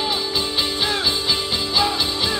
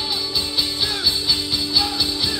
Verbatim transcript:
(no speech)